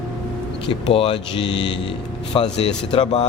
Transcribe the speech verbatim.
que pode fazer esse trabalho.